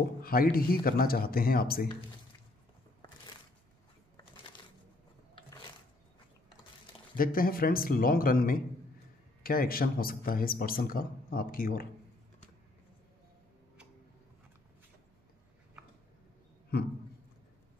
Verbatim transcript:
Hide ही करना चाहते हैं आपसे। देखते हैं फ्रेंड्स लॉन्ग रन में क्या एक्शन हो सकता है इस पर्सन का आपकी ओर। हम्म